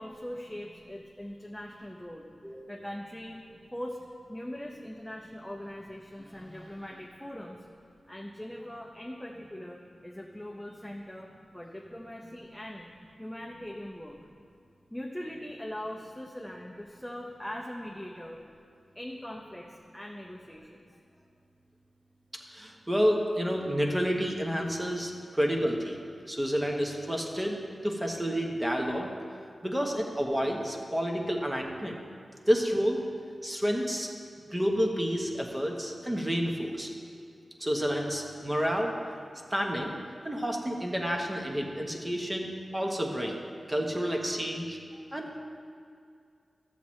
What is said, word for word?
also shapes its international role. The country hosts numerous international organizations and diplomatic forums, and Geneva, in particular, is a global center for diplomacy and humanitarian work. Neutrality allows Switzerland to serve as a mediator in conflicts and negotiations. Well, you know, neutrality enhances credibility. Switzerland is trusted to facilitate dialogue because it avoids political alignment. This role strengthens global peace efforts and reinforces Switzerland's morale, standing, and hosting international in- institutions also bring cultural exchange and